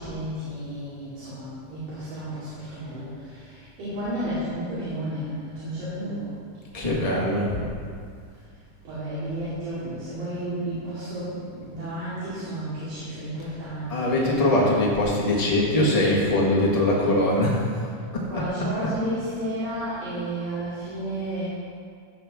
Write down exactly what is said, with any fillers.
pazienti, insomma, mi imposteranno questo film. E poi mi ha detto comunque vengono c'è un giardino. Che bello. Poi beh, i biglietti, se vuoi il posto davanti, sono anche cifre importanti. Ah, avete trovato dei posti decenti o sei in fondo dietro la colonna? Guarda, c'è una cosa ieri sera e alla fine